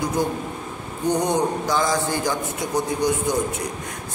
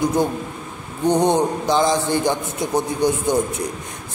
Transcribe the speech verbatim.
দুটো গ্রহ দ্বারা সেই যথেষ্ট ক্ষতিগ্রস্ত হচ্ছে।